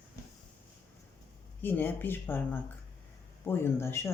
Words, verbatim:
Yine bir parmak boyunda şöyle